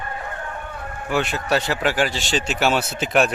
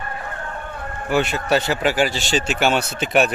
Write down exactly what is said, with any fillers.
पाहू शकता अशा प्रकारचे शेती कामासाठी काज